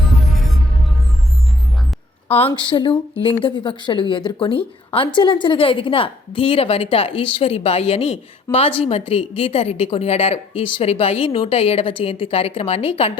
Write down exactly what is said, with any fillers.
ఆంక్షలు, లింగ వివక్షలు ఎదుర్కొని అంచెలంచెలుగా ఎదిగిన ధీర వనిత ఈశ్వరీబాయి అని మాజీ మంత్రి గీతారెడ్డి కొనియాడారు. ఈశ్వరీబాయి నూట ఏడవ జయంతి కార్యక్రమాన్ని కంట్రోల్